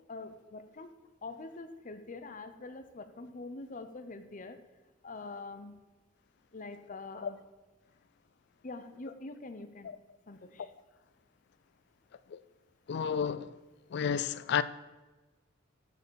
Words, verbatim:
Uh, work from office is healthier as well as work from home is also healthier. Um, like uh, yeah, you you can you can Santosh. Oh, yes, I